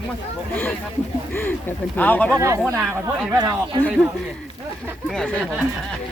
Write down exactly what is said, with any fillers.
เอาขอพ่อหัวหน้าขอพ่อหนีไม่เท่าเนี่ยใช่ผม